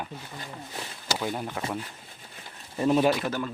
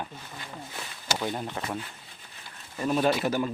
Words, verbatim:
Okay na, nakakon. Ano mo da, ikaw da mag